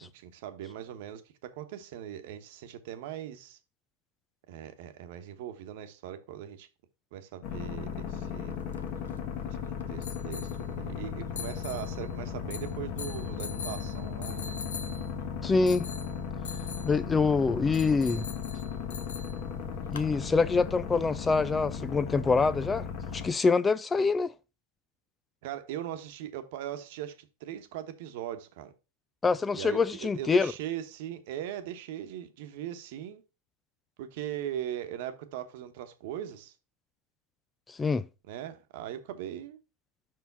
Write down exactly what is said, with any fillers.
Tem que saber mais ou menos o que está acontecendo. E a gente se sente até mais, é, é, é mais envolvido na história quando a gente começa a ver esse, esse contexto deles. E, e começa, a série começa bem depois do, da inundação, né? Sim. Eu, e, e será que já estamos para lançar já a segunda temporada já? Acho que esse ano deve sair, né? Cara, eu não assisti, eu, eu assisti acho que três, quatro episódios, cara. Ah, você não e chegou a assistir eu, inteiro? Eu deixei assim, é, deixei de, de ver assim, porque na época eu tava fazendo outras coisas. Sim. Né? Aí eu acabei